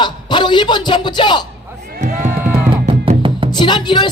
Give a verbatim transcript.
바로 일본 정부죠. 맞습니다. 지난 일월